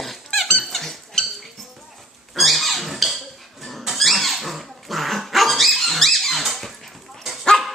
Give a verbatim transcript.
(no speech)